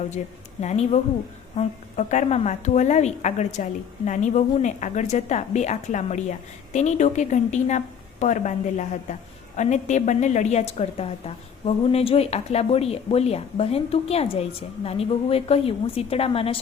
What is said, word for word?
આવજે. નાની વહુ અકારમાં માથું હલાવી આગળ ચાલી. નાની વહુને આગળ જતા બે આખલા મળ્યા. તેની ડોકે ઘંટીના પર બાંધેલા હતા અને તે બંને લડ્યા જ કરતા હતા. વહુને જોઈ આખલા બોલ્યા, બહેન તું ક્યાં જાય છે? નાની વહુએ કહ્યું, હું શીતળામાના